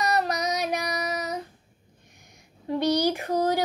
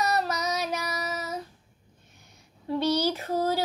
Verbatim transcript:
মানা বিধুর